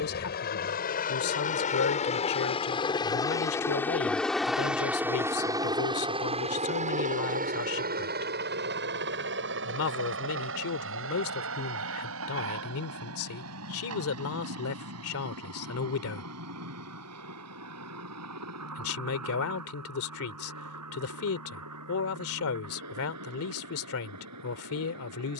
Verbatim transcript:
was happy with her, whose sons grew to maturity, and who managed to avoid the dangerous reefs of divorce upon which so many lives are shipwrecked. The mother of many children, most of whom had died in infancy, she was at last left childless and a widow. And she may go out into the streets, to the theatre or other shows, without the least restraint or fear of losing